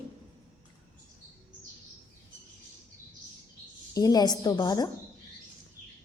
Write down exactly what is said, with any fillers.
ਇਹ ਲੈਸ ਤੋਂ ਬਾਅਦ